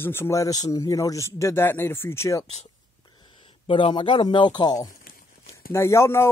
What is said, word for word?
and some lettuce, and you know, just did that and ate a few chips. But um, I got a mail call. Now y'all know